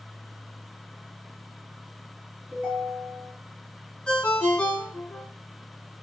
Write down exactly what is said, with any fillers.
(no speech)